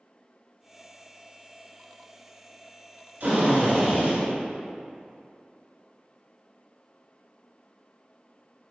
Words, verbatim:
(no speech)